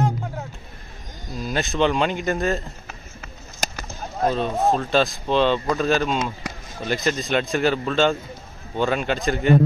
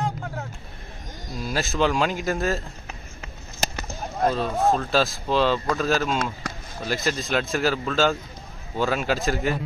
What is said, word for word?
Next பால் மணிக்கிட்டேருந்து ஒரு full toss போ போட்டிருக்காரு லெக் சைட் டிஸ்ல அடிச்சிருக்காரு புல்டாக். ஒரு ரன் கிடச்சிருக்கு.